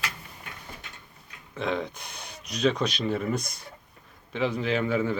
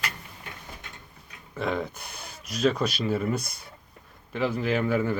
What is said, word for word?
Evet. Cüce koçinlerimiz biraz önce yemlerini